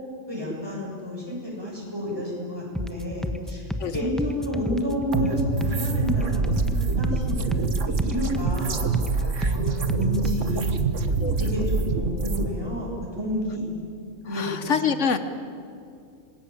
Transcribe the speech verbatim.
또 약간 또 실패도 하시고 이러실 것 같은데 네네. 개인적으로 운동을 잘해야 된다라고 판단하시는 그 이유가 뭔지 네네. 그게 좀 궁금해요. 그 동기. 그게 아 뭔지. 사실은